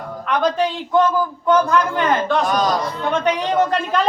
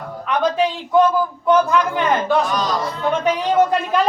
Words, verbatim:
अब बताइए को को भाग में है दस, तो बताइए एगो का निकाले